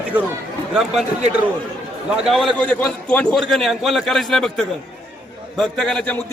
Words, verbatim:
करू ग्रामपंचायत लेटर गावाला कोणतं तोंड वर्ग नाही आणि कोणाला करायचं नाही बघतं का भक्तगणाच्या मुद्दे